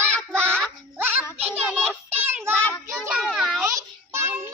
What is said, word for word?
Walk, walk, walk to the left and walk to the right.